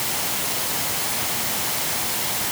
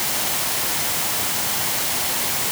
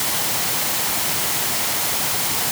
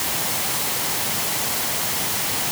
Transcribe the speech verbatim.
(no speech)